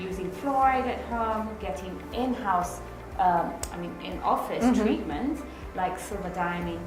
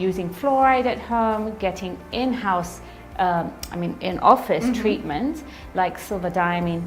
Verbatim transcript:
using fluoride at home, getting in-house, um, I mean in-office mm-hmm. treatments like silver diamine,